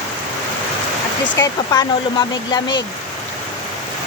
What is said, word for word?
At least kahit papano lumamig-lamig.